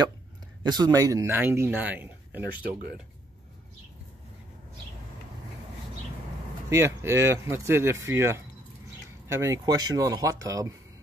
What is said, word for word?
Yep, this was made in ninety-nine, and they're still good. So yeah, yeah, that's it. If you have any questions on a hot tub,